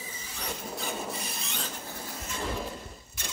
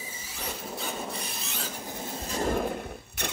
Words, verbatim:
(no speech)